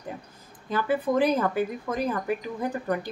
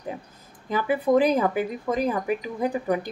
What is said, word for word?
हैं। यहाँ पे फोर है, यहाँ पे भी फोर है, यहाँ पे टू है तो ट्वेंटी